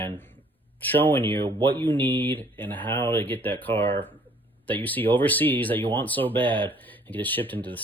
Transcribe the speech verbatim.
and showing you what you need and how to get that car that you see overseas that you want so bad and get it shipped into the